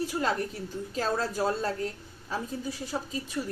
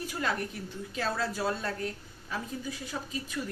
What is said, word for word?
কিছু লাগে, কিন্তু কেওড়া জল লাগে, আমি কিন্তু সেসব কিচ্ছু